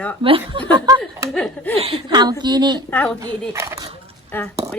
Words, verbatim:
เนาะหาเมื่อกี้นี่หาเมื่อกี้นี่อ่ะ